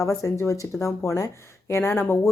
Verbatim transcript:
அவ செஞ்சு வச்சுட்டு தான் போனேன். ஏன்னா நம்ம ஊர்